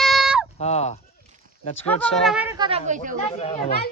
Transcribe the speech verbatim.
हां that's good so